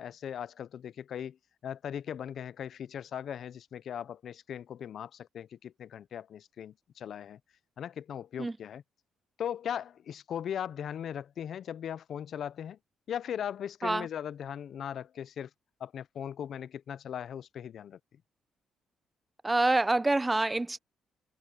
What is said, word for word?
ऐसे आजकल तो देखिए कई अ, तरीके बन गए हैं, कई फीचर्स आ गए हैं जिसमें कि आप अपने स्क्रीन को भी माप सकते हैं कि कितने घंटे आपने स्क्रीन चलाए हैं, है ना? कितना हुँ। उपयोग किया है। तो क्या इसको भी आप ध्यान में रखती हैं जब भी आप फ़ोन चलाते हैं? या फिर आप स्क्रीन में हाँ। ज़्यादा ध्यान ना रख के सिर्फ़ अपने फ़ोन को मैंने कितना चलाया है उस पे ही ध्यान रखती हैं? अ, अगर हाँ, इंस